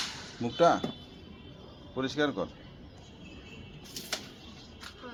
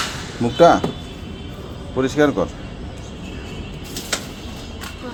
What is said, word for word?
মুখটা পরিষ্কার কর।